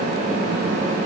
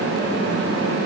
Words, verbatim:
(no speech)